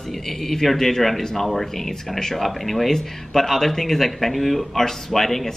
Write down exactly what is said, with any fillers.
if your deodorant is not working, it's gonna show up anyways. But other thing is like when you are sweating,